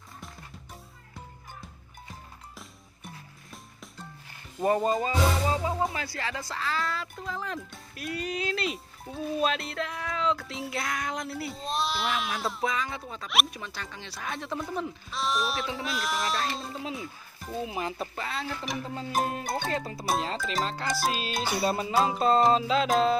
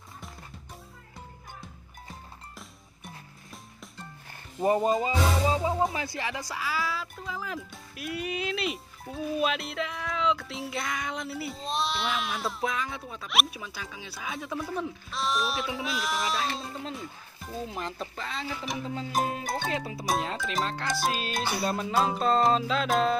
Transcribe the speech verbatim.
Wow, wow, wow, wow, wow, wow, masih ada satu, Alan. Ini, wadidaw, ketinggalan ini. Wah, mantep banget. Wah, tapi ini cuma cangkangnya saja, teman-teman. Oke, teman-teman, kita wadahin, teman-teman. Uh, mantep banget, teman-teman. Oke, teman-teman ya, terima kasih sudah menonton. Dadah.